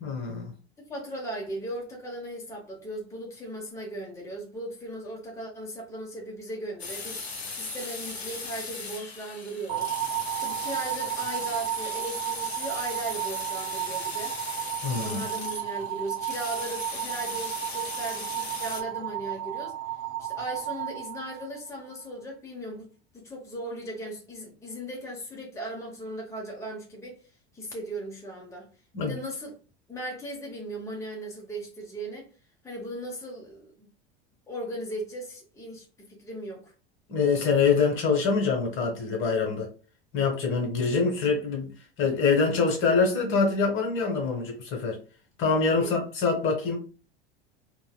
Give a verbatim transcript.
Ha. İşte faturalar geliyor, ortak alana hesaplatıyoruz, bulut firmasına gönderiyoruz. Bulut firması ortak alanı hesaplaması yapıyor, bize gönderiyor. Biz sisteme yükleyip herkesi borçlandırıyoruz. İşte bu kiracıların aidatı, elektriği, suyu ayrı ayrı borçlandırıyor bir de. Ha. Onlarda manuel giriyoruz. Kiraları her ay değişiklik gösterdiği için kiralara da manuel giriyoruz. İşte ay sonunda izne ayrılırsam nasıl olacak bilmiyorum. Bu, bu çok zorlayacak. Yani iz, izindeyken sürekli aramak zorunda kalacaklarmış gibi hissediyorum şu anda. Bir de nasıl merkezde bilmiyorum manuel nasıl değiştireceğini. Hani bunu nasıl organize edeceğiz hiçbir fikrim yok. E, sen evden çalışamayacaksın mı tatilde, bayramda? Ne yapacaksın? Hani girecek mi sürekli? bir- Yani evden çalış derlerse de tatil yapmanın bir anlamı olmayacak bu sefer. Tamam, yarım saat, bir saat bakayım.